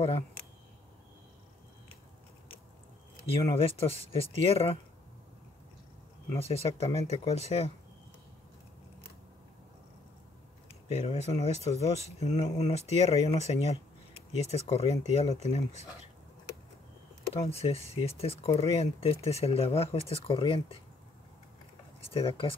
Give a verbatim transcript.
ahora. Y uno de estos es tierra. No sé exactamente cuál sea. Pero es uno de estos dos. Uno, uno es tierra y uno es señal. Y este es corriente, ya lo tenemos. Entonces, si este es corriente, este es el de abajo, este es corriente. Este de acá es